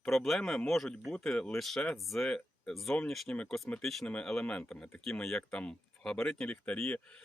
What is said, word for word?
Проблеми можуть бути лише з зовнішніми косметичними елементами, такими як там габаритні ліхтарі,